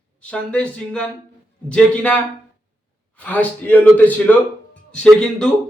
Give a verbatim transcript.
সন্দেশ জিঙ্গান যে কিনা ফার্স্ট ইয়েলোতে ছিল, সে কিন্তু